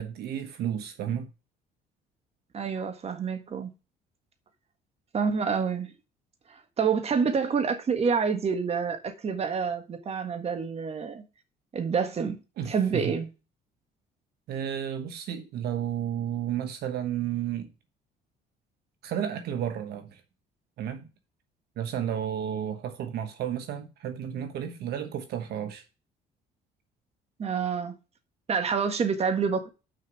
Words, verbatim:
قد ايه فلوس، فاهمة؟ ايوه فاهمك فاهمة قوي. طب وبتحب تاكل اكل ايه عادي؟ الاكل بقى بتاعنا ده ال- الدسم بتحب ايه؟ آه، بصي لو مثلا خلينا أكل بره الأول. تمام. مثلا لو هخرج مع أصحابي مثلا أحب إن ناكل إيه في الغالب كفتة وحواوشي. اه لا، الحواوشي بيتعب لي بطن.